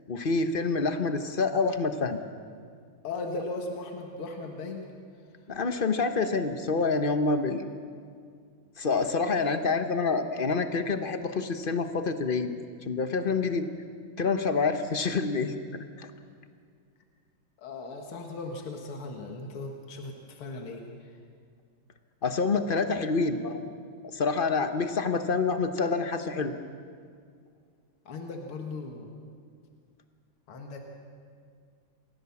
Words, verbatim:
وفي فيلم لاحمد السقا واحمد فهمي. اه ده اللي هو اسمه احمد واحمد باين. انا مش مش عارف اسامي، بس هو يعني هم بال... ص- صراحه يعني انت عارف ان انا يعني انا كده كده بحب اخش السينما في فتره العيد عشان بيبقى فيها افلام جديده. كده مش هبقى عارف اخش فيلم ايه. آه صراحة بتبقى المشكلة الصراحة اللي انت تشوف تتفرج على ايه. اصل هم الثلاثه حلوين ما- الصراحه انا ميكس احمد فهمي واحمد السقا ده انا حاسه حلو. عندك برضو، عندك